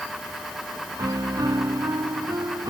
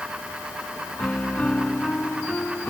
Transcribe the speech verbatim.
(no speech)